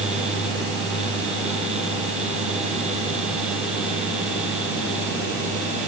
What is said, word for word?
(no speech)